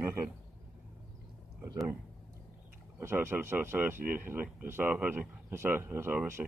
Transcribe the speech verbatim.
مثلا مثلا سلسلة سلسلة سلسلة سلسلة سلسلة سلسلة